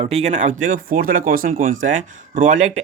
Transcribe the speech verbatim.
ठीक है ना। अब देखो फोर्थ वाला क्वेश्चन कौन सा है, रोलेक्ट